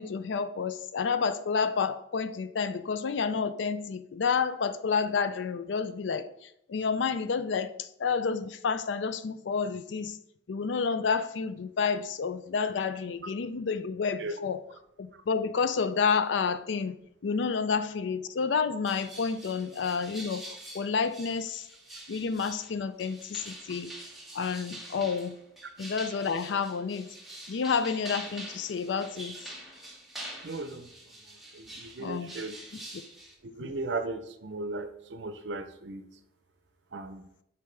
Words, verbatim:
to help us at that particular pa- point in time, because when you're not authentic, that particular gathering will just be like, in your mind, it just be like, I'll just be fast and just move forward with this. You will no longer feel the vibes of that gathering again, even though you were before. But because of that uh, thing, you no longer feel it. So that's my point on, uh, you know, politeness really masking authenticity and all. And that's what I have on it. Do you have any other thing to say about it? No, no. It really, Oh, it, okay. it really added more light, so much light to it, and